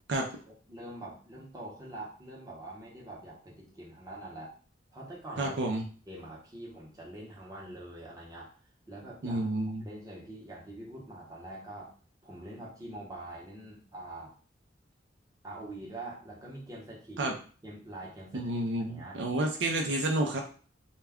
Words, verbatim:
ครับเริ่มแบบเริ่มโตขึ้นละเริ่มแบบว่าไม่ได้แบบอยากไปติดเกมทางด้านนั้นแหละเพราะแต่ก่อนครับผมเกมอะพี่ผมจะเล่นทั้งวันเลยอะไรเงี้ยแล้วแบบอือยากเล่นมอย่างที่อย่างที่พี่พูดมาตอนแรกก็ผมเล่นพับจีโมบายเล่นอ่า อาร์ โอ วี ด้วยแล้วก็มีเกมสตรีครับมเกมไลน์เกมสอืตรีมมอะไรเงี้ย โอ้ว่าสเกตทีสนุกครับ